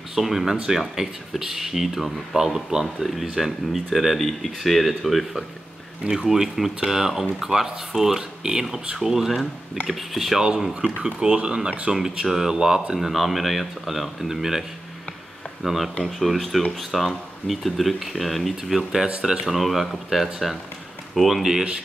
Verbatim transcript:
Sommige mensen gaan echt verschieten van bepaalde planten. Jullie zijn niet ready. Ik zweer het, hoor je fuck. Nu goed, ik moet uh, om kwart voor één op school zijn. Ik heb speciaal zo'n groep gekozen dat ik zo'n beetje laat in de namiddag had. Allee, in de middag. Dan uh, kon ik zo rustig opstaan. Niet te druk, uh, niet te veel tijdstress van oh ga ik op tijd zijn. Gewoon die eerste